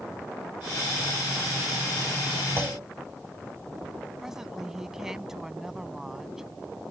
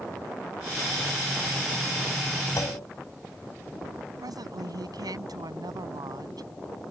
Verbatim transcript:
Presently he came to another lodge.